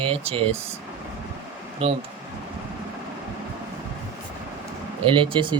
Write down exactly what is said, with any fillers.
H S proved L H S is